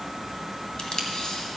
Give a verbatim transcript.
(no speech)